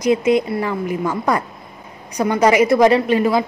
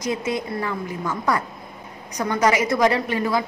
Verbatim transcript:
C T enam lima empat. Sementara itu, Badan Pelindungan